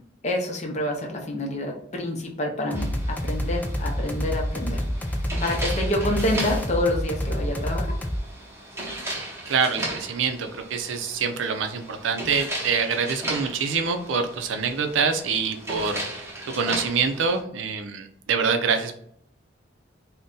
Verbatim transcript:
Eso siempre va a ser la finalidad principal para mí, aprender, aprender, aprender, para que esté yo contenta todos los días que vaya a trabajar. Claro, el crecimiento, creo que ese es siempre lo más importante. Te agradezco muchísimo por tus anécdotas y por tu conocimiento. Eh, de verdad, gracias.